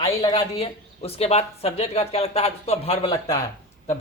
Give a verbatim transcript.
आई लगा दिए। उसके बाद सब्जेक्ट का क्या लगता है दोस्तों, वर्ब लगता है। तो